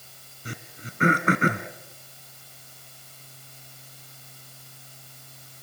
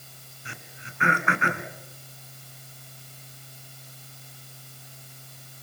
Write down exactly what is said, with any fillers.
(no speech)